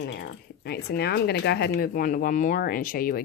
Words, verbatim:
there. All right, so now I'm going to go ahead and move on to one more and show you again.